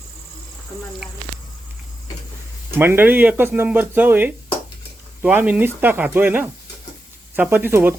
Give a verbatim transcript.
मंडळी एकच नंबर चव आहे. तो आम्ही निस्ता खातोय ना चपाती सोबत